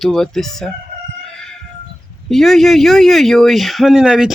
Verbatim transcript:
Йой-йой-йой-йой-йой, вони навіть